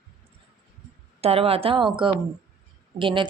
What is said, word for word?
తర్వాత ఒక గిన్నె